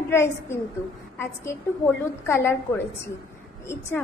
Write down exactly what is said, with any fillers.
dress কিন্তু আজকে একটু হলুদ কালার করেছি, ইচ্ছা